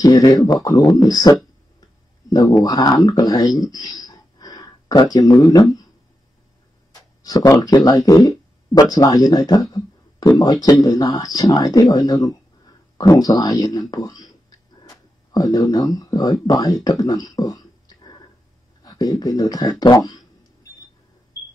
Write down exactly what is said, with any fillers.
ជារៀបរបស់ខ្លួននិស្សិតនៅវូហានកន្លែងកើតជំងឺហ្នឹងសកលវិទ្យាល័យគេបិទសាលាយើងហើយតើគេមិនឲ្យចេញទៅណាឆ្ងាយទេឲ្យនៅក្នុងសាលាយើងហ្នឹងពួកឲ្យនៅហ្នឹងឲ្យបាយទឹកហ្នឹងពួកគេគេនៅថែទាំ